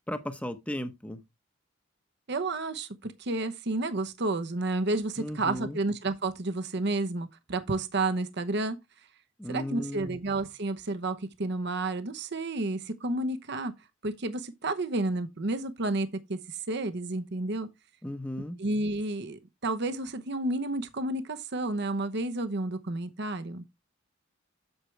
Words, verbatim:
Pra passar o tempo? Eu acho, porque, assim, não é gostoso, né, ao invés de você ficar lá só Uhum. querendo tirar foto de você mesmo, pra postar no Instagram, será que não seria Hum. legal, assim, observar o que que tem no mar? Eu não sei, se comunicar, porque você tá vivendo no mesmo planeta que esses seres, entendeu? Uhum. E talvez você tenha um mínimo de comunicação, né. Uma vez eu vi um documentário